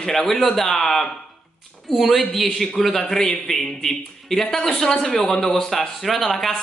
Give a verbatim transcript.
C'era quello da uno e dieci e quello da tre e venti. In realtà questo non sapevo quando costasse, sono andato alla cassa